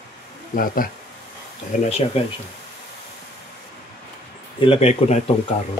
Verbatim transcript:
Nata. Ayan na siya guys. Ilagay ko na itong carrot.